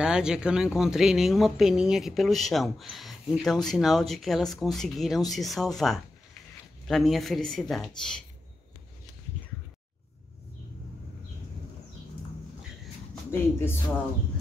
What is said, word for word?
A verdade é que eu não encontrei nenhuma peninha aqui pelo chão. Então, sinal de que elas conseguiram se salvar. Pra minha felicidade. Bem, pessoal,